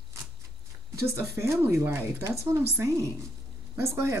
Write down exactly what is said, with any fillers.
just a family life. That's what I'm saying. Let's go ahead.